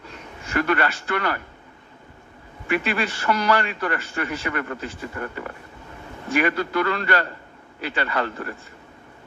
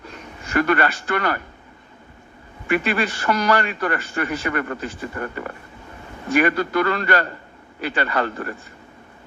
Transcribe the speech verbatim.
শুধু রাষ্ট্র নয়, পৃথিবীর সম্মানিত রাষ্ট্র হিসেবে প্রতিষ্ঠিত হতে পারে, যেহেতু তরুণরা এটার হাল ধরেছে।